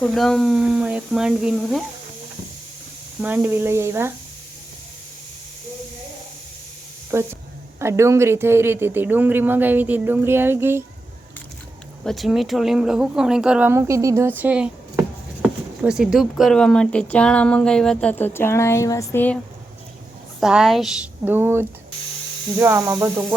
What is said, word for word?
કુડમ એક માંડવીનું છે, માંડવી લઈ આવ્યા. પછી આ ડુંગળી થઈ રહી હતી, તે ડુંગળી મગાવી હતી, ડુંગળી આવી ગઈ. પછી મીઠો લીમડો હુકવણી કરવા મૂકી દીધો છે. પછી ધૂપ કરવા માટે ચાણા મંગાવ્યા હતા, તો ચાણા આવ્યા છે. છાશ, દૂધ, જો આમાં બધું